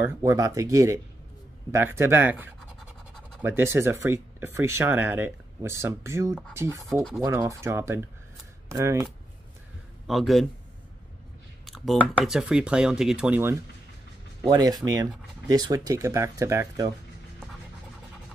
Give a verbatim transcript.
We're about to get it back to back, but this is a free a free shot at it with some beautiful one-off dropping. All right, all good. Boom, it's a free play on ticket twenty-one. What if, man? This would take a back to back though.